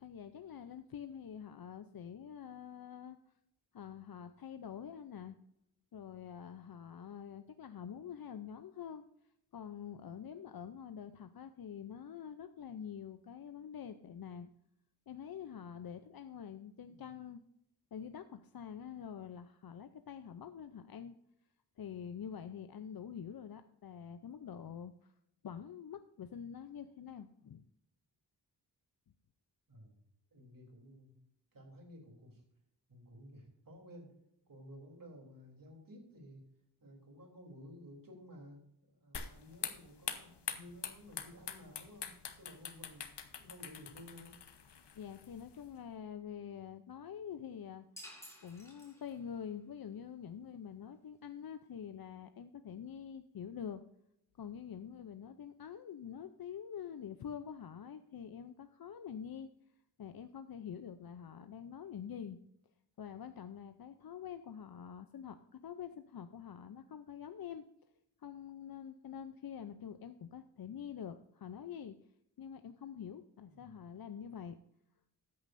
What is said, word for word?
À, dạ chắc là lên phim thì họ sẽ ờ, họ họ thay đổi anh ạ. Rồi ờ, họ chắc là họ muốn hào nhoáng hơn. Còn ở nếu mà ở ngoài đời thật á, thì nó rất là nhiều cái vấn đề tệ nạn. Em thấy họ để thức ăn ngoài trên chân, ở dưới đất hoặc sàn á, rồi là họ lấy cái tay họ bóc lên họ ăn. Thì như vậy thì anh đủ hiểu rồi đó, là cái mức độ bẩn mất vệ sinh nó như thế nào. À, em nghe cũng cảm thấy nghe cũng cũng cũng, cũng khó quen. Còn về vấn đề mà giao tiếp thì à, cũng có ngôn ngữ ngữ chung mà, à, anh nhớ cũng có nhiều cái vấn đề chung chung mà đúng không? Tức là ngôn ngữ ngôn ngữ địa phương không? Dạ thì nói chung là về nói thì à, cũng tùy người. Ví dụ như những người mà nói tiếng Anh á, thì là em có thể nghe hiểu được. Còn như những người mà nói tiếng Ấn, nói tiếng à, địa phương của họ ấy, thì em có khó mà nghe, và em không thể hiểu được là họ đang nói những gì. Và quan trọng là cái thói quen của họ sinh hoạt, cái thói quen sinh hoạt của họ nó không có giống em. Không nên cho nên khi là mặc dù em cũng có thể nghe được họ nói gì, nhưng mà em không hiểu tại sao họ làm như vậy.